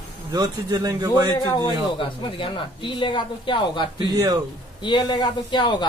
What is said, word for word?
जो चीज लेंगे वही चीज होगा, समझ गया ना। टी लेगा तो क्या होगा, टी। ये लेगा तो क्या होगा,